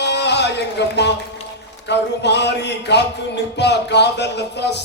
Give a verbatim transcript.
எங்கம்மா கருமாறி காத்து நிப்பா காதல்